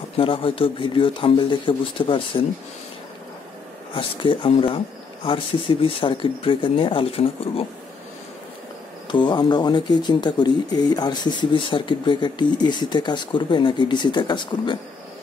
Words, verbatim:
আপনারা হয়তো video thumbnail দেখে বুঝতে পারছেন আজকে আমরা আরসিসিবি সার্কিট ব্রেকার নিয়ে আলোচনা করব। তো আমরা অনেকেই চিন্তা করি এই আরসিসিবি সার্কিট ব্রেকারটি এসিতে কাজ করবে নাকি ডিসিতে কাজ করবে।